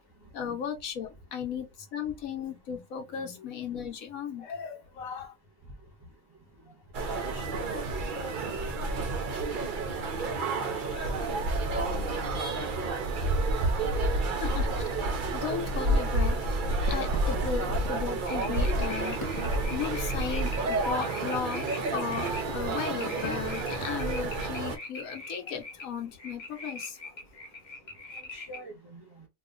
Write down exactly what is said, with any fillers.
A workshop. I need something to focus my energy on. Don't hold your breath. Uh, it will probably be a roadside walk log or a ride, and I will keep you updated on my progress.